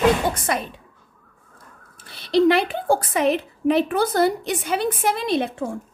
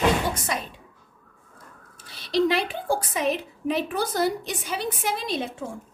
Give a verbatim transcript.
nitric oxide. In nitric oxide, nitrogen is having seven electrons.